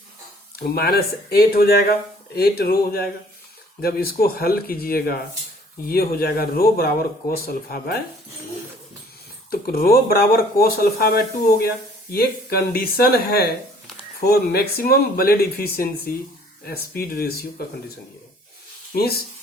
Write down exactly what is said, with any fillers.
Minus eight हो जाएगा, eight रो हो जाएगा। जब इसको हल कीजिएगा ये हो जाएगा रो बराबर कोस अल्फा बाय, तो रो बराबर कोस अल्फा बाय टू हो गया। ये कंडीशन है for maximum blade efficiency speed ratio का कंडीशन ये मीन्स